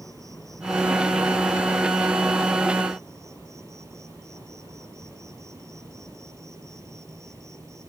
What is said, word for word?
(no speech)